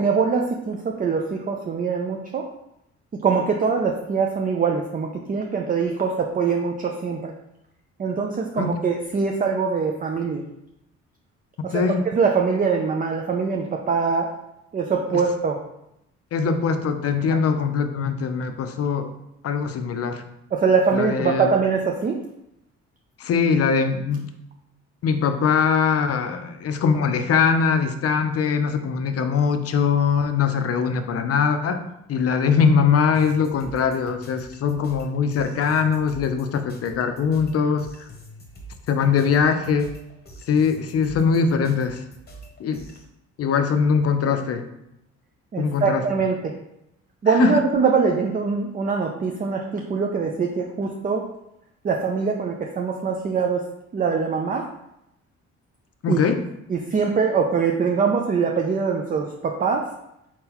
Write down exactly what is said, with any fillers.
Mi abuela sí quiso que los hijos se unieran mucho y como que todas las tías son iguales, como que quieren que entre hijos se apoyen mucho siempre. Entonces como okay. que sí es algo de familia. O okay. sea, porque es la familia de mi mamá, la familia de mi papá es opuesto. Es, es lo opuesto, te entiendo completamente, me pasó algo similar. O sea, ¿la familia la de tu papá también es así? Sí, la de mi papá es como lejana, distante, no se comunica mucho, no se reúne para nada. Y la de mi mamá es lo contrario, o sea, son como muy cercanos, les gusta festejar juntos, se van de viaje, sí, sí, son muy diferentes. Y, igual son un contraste. Un Exactamente. Contraste. Bueno, yo andaba leyendo un, una noticia, un artículo que decía que justo la familia con la que estamos más ligados es la de la mamá. Ok. Y, y siempre, o que tengamos el apellido de nuestros papás,